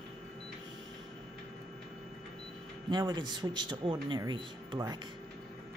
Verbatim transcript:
Now we can switch to ordinary black.